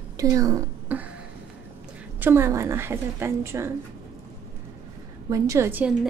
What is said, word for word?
对啊，这么晚了还在搬砖。闻者见泪。